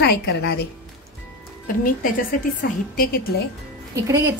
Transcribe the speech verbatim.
Fry करणार आहे. तर मी त्याच्यासाठी साहित्य घेतलंय. इकडे घेतलं